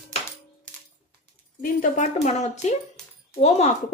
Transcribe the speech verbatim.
దీంతో పాటు మనం వచ్చి ఓమాకు